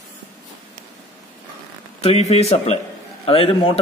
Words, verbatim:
three phase supply, അതായത് motor